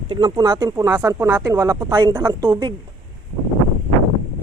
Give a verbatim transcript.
Tignan po natin, punasan po natin. Wala po tayong dalang tubig.